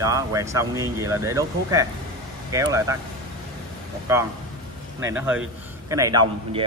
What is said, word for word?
Đó, quẹt xong nghiêng gì là để đốt thuốc ha. Kéo lại tắt. Một con. Cái này nó hơi cái này đồng về